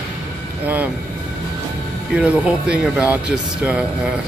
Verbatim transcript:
Um, you know, the whole thing about just uh, uh,